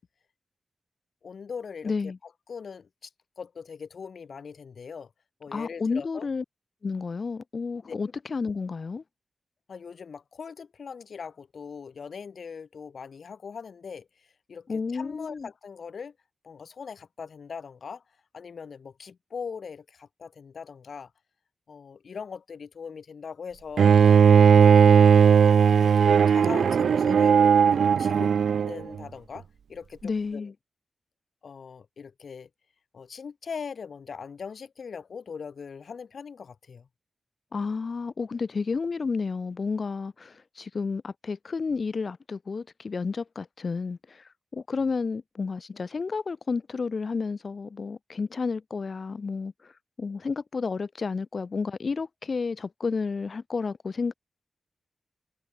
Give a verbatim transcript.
온도를 이렇게 네. 바꾸는 츠 것도 되게 도움이 많이 된대요. 뭐 아 예를 들어서 온도를 바꾸는 거요? 어 네. 그거 어떻게 하는 건가요? 아 요즘 막 콜드 플런지라고 또 연예인들도 많이 하고 하는데 이렇게 찬물 오. 같은 거를 뭔가 손에 갖다 댄다든가 아니면은 뭐 깃볼에 이렇게 갖다 댄다든가 어 이런 것들이 도움이 된다고 해서 자장 생수를 씻는다든가 이렇게 쪼끔 네. 어 이렇게 어 신체를 먼저 안정시키려고 노력을 하는 편인 것 같아요. 아. 어 근데 되게 흥미롭네요. 뭔가 지금 앞에 큰 일을 앞두고 특히 면접 같은 어 그러면 뭔가 진짜 생각을 컨트롤을 하면서 뭐 '괜찮을 거야.' 뭐 어 '생각보다 어렵지 않을 거야.' 뭔가 이렇게 접근을 할 거라고 생각